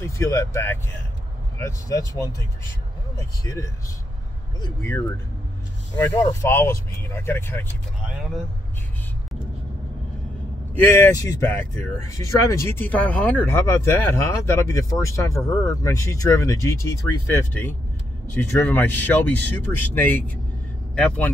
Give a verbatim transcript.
feel that back end. That's that's one thing for sure. I wonder where my kid is. Really weird. When my daughter follows me, you know, I gotta kind of keep an eye on her. Jeez. Yeah, she's back there. She's driving G T five hundred. How about that, huh? That'll be the first time for her. Man, she's driven the G T three fifty. She's driven my Shelby Super Snake F one